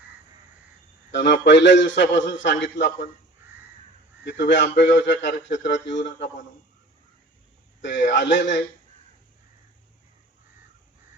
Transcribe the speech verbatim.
त्यांना पहिल्या दिवसापासून सांगितलं आपण की तुम्ही आंबेगावच्या कार्यक्षेत्रात येऊ नका म्हणून. ते आले नाही.